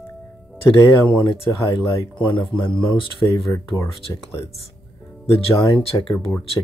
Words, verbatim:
Today I wanted to highlight one of my most favorite dwarf cichlids, the giant checkerboard cichlid.